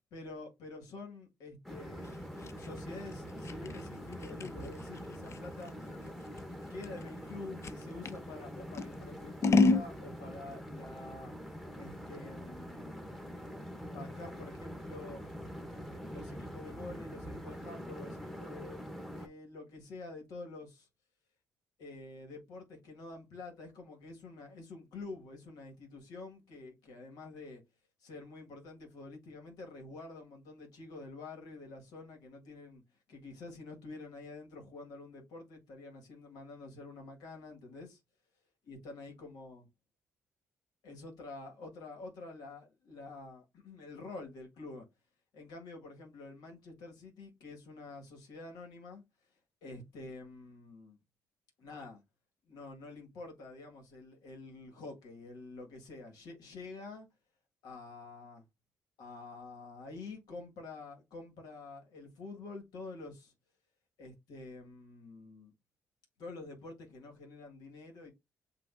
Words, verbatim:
Pero, pero son este, sociedades civiles incluso, esa plata queda en un club que se usa para la partida o para la este, acá por ejemplo los equipos de goles, los equipos de eh, lo que sea de todos los eh, deportes que no dan plata. Es como que es una es un club, es una institución que, que además de ser muy importante futbolísticamente, resguarda un montón de chicos del barrio y de la zona que no tienen, que quizás si no estuvieran ahí adentro jugando algún deporte, estarían haciendo, mandando a hacer una macana, ¿entendés? Y están ahí como, es otra, otra, otra la, la, el rol del club. En cambio, por ejemplo, el Manchester City, que es una sociedad anónima, este, nada, no, no le importa, digamos, el, el hockey, el, lo que sea, llega A, a ahí compra compra el fútbol, todos los este todos los deportes que no generan dinero y